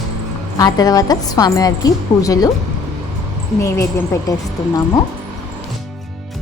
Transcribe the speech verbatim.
ఆ తర్వాత స్వామివారికి పూజలు నైవేద్యం పెట్టేస్తున్నాము.